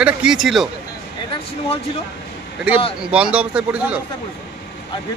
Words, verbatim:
এটা কি ছিল? এটা সিনেমা হল ছিল, এটা বন্ধ অবস্থায় পড়েছিল।